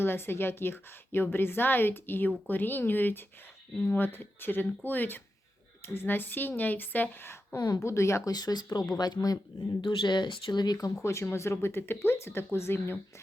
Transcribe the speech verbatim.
як їх і обрізають, і укорінюють, от, черенкують з насіння і все. О, буду якось щось пробувати. Ми дуже з чоловіком хочемо зробити теплицю таку зимню.